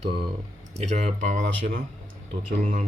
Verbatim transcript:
তো এটা পাওয়ার আসে না, তো চলুন